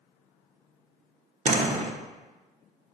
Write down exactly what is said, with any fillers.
(no speech)